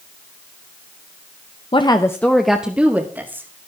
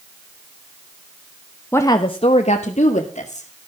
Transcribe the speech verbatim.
What has the story got to do with this?